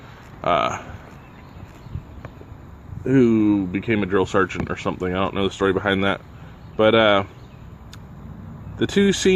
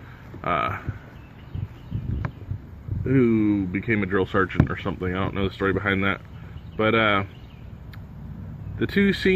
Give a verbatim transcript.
uh, who became a drill sergeant or something. I don't know the story behind that. But uh, the two senior